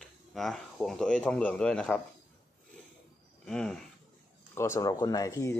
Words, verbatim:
นะห่วงตัวเอทองเหลืองด้วยนะครับอืมก็สำหรับคนไหนที่